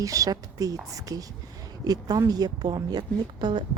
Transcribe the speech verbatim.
Шептицький. І там є пам'ятник